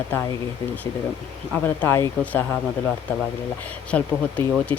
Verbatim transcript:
ತಾಯಿಗೆ ತಿಳಿಸಿದರು. ಅವರ ತಾಯಿಗೂ ಸಹ ಮೊದಲು ಅರ್ಥವಾಗಲಿಲ್ಲ. ಸ್ವಲ್ಪ ಹೊತ್ತು ಯೋಚಿಸಿ